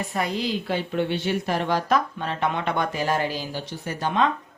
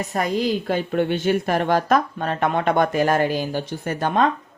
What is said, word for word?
వేసాయి. ఇక ఇప్పుడు విజిల్ తర్వాత మన టమోటా బాత్ ఎలా రెడీ అయిందో చూసేద్దామా.